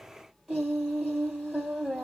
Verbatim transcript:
(no speech)